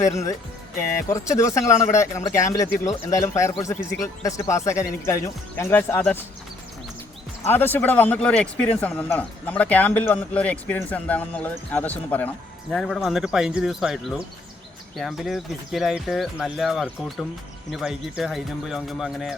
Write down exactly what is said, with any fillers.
വരുന്നത്. കുറച്ച് ദിവസങ്ങളാണ് ഇവിടെ നമ്മുടെ ക്യാമ്പിൽ എത്തിയിട്ടുള്ളൂ. എന്തായാലും ഫയർഫോഴ്സ് ഫിസിക്കൽ ടെസ്റ്റ് പാസ്സാക്കാൻ എനിക്ക് കഴിഞ്ഞു. കൺഗ്രാറ്റ്സ് ആദർശ്. ആദർശ് ഇവിടെ വന്നിട്ടുള്ള ഒരു എക്സ്പീരിയൻസ് ആണ്, എന്താണ് നമ്മുടെ ക്യാമ്പിൽ വന്നിട്ടുള്ള ഒരു എക്സ്പീരിയൻസ് എന്താണെന്നുള്ളത് ആദർശ് ഒന്ന് പറയണം. ഞാനിവിടെ വന്നിട്ട് പതിനഞ്ച് ദിവസമായിട്ടുള്ളൂ. ക്യാമ്പിൽ ഫിസിക്കലായിട്ട് നല്ല വർക്കൗട്ടും പിന്നെ വൈകിട്ട് ഹൈ ജമ്പ് ലോങ് ജമ്പ് അങ്ങനെ